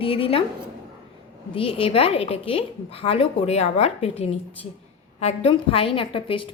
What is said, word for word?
দিয়ে দিলাম, দিয়ে এবার এটাকে ভালো করে আবার বেটে নিচ্ছি। একদম ফাইন একটা পেস্ট